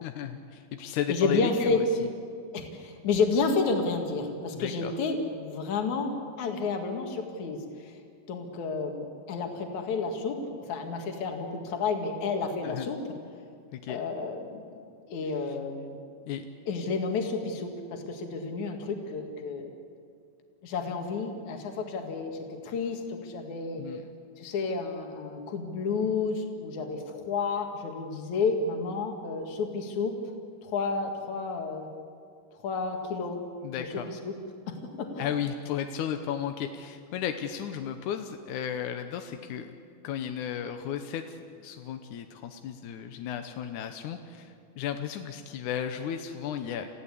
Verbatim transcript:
Et puis ça Et dépend j'ai des bien légumes fait aussi. mais j'ai bien fait de ne rien dire parce que j'ai D'accord. été vraiment agréablement surprise. Donc hem, elle a préparé la soupe, enfin elle m'a fait faire beaucoup de travail, mais elle a fait la soupe, OK. hem et heu Et et je l'ai nommée Soupie-soupe parce que c'est devenu un truc que que j'avais envie à chaque fois que j'avais j'étais triste ou que j'avais, mmh, tu sais, un un coup de blues ou j'avais froid, je lui disais: «Maman, heu, Soupie-soupe, trois trois, heu, trois kilogrammes de d'accord. Soupie-soupe». Ah oui, pour être sûr de pas en manquer. Moi, la question que je me pose, heu, là-dedans, c'est que quand il y a une, heu, recette souvent qui est transmise de génération en génération, j'ai l'impression que ce qui va jouer souvent, il y a